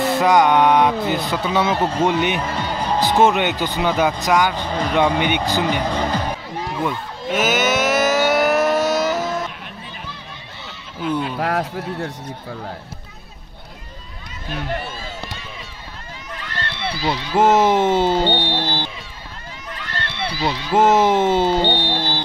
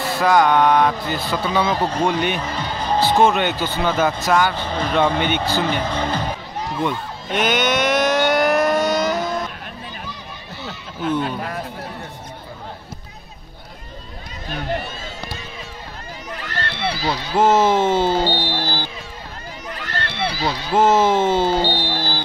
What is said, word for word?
सात सत्र नम्बरको गोलले स्कोर रहेको सुनदा चार र मिरिक शून्य गोल ए बासपति दर्शक पल्ला गोल गोल गोल गोल